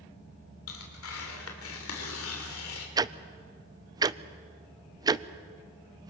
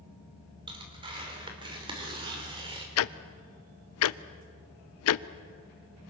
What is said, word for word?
(no speech)